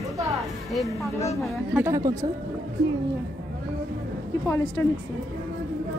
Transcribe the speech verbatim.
हे देखा कौन सा? ये ये पॉलिस्टर मिक्स है।